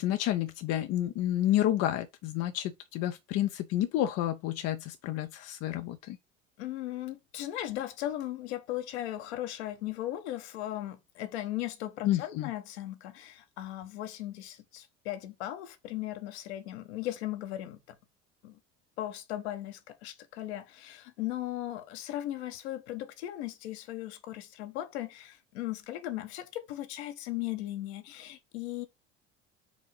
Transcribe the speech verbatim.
начальник тебя н не ругает, значит, у тебя, в принципе, неплохо получается справляться со своей работой. М, ты знаешь, да, в целом я получаю хороший от него отзыв. Ам, это не Мгм. стопроцентная оценка, а восемьдесят пять баллов примерно в среднем, если мы говорим там, м, по стобалльной ска шкале. Но сравнивая свою продуктивность и свою скорость работы, м, с коллегами, все таки получается медленнее. И